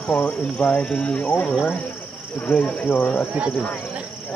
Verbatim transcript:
for inviting me over to grace your activities.